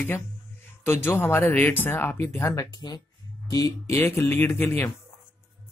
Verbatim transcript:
ठीक है। तो जो हमारे रेट्स हैं आप ये ध्यान रखिए कि एक लीड के लिए